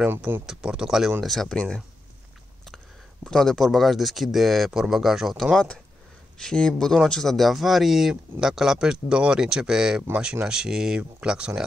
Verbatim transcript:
un punct portocaliu unde se aprinde. Butonul de portbagaj deschide portbagajul automat și butonul acesta de avarii, dacă îl apeși două ori, începe mașina și claxonează.